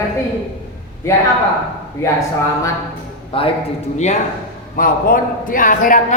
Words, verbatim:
Biar apa? Biar selamat baik di dunia maupun di akhirat.